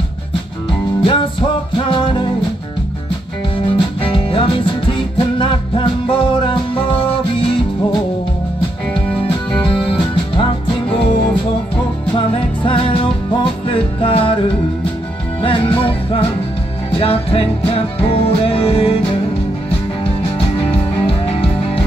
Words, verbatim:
Jag saknar dig. Jag minns en tid till natten bara var vi två. Allting går så fort, man växer upp och flyttar ut. Men morsan, jag tänker på dig nu.